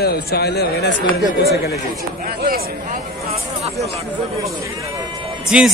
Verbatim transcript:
Çaylı Enes bölümünde koşa gelecek. Cins